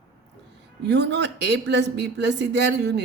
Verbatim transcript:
You know A plus B plus C, they are units.